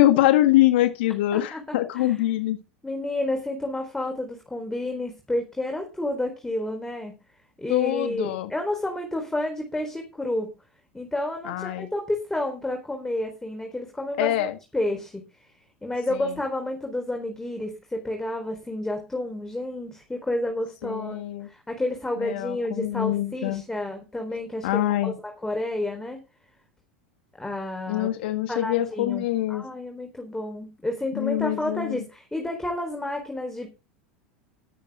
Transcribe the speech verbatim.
O barulhinho aqui do da Combine. Menina, eu sinto uma falta dos combines, porque era tudo aquilo, né? E Tudo. eu não sou muito fã de peixe cru, então eu não tinha Ai, muita opção para comer, assim, né? Que eles comem é, bastante peixe. E- Mas eu sim, gostava muito dos onigiris que você pegava assim de atum. Gente, que coisa gostosa. sim. Aquele Meu, salgadinho de comida. salsicha também, que acho que é Ai, famoso na Coreia, né? não, Ah, eu não cheguei a empanadinho. comer. Ai, é muito bom. Eu sinto Meu, muita mas falta eu. disso. E daquelas máquinas de